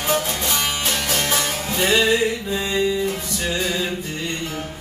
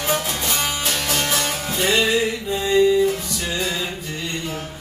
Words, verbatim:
Neyleyim sevdiğim